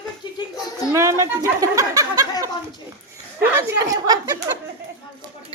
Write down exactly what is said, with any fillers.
Mehmet